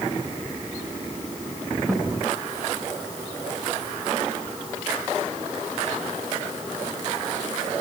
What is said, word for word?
(no speech)